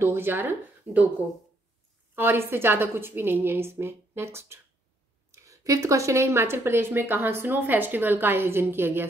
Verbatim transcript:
दो हजार दो को, और इससे ज्यादा कुछ भी नहीं है इसमें। नेक्स्ट फिफ्थ क्वेश्चन है, हिमाचल प्रदेश में कहाँ स्नो फेस्टिवल का आयोजन किया गया?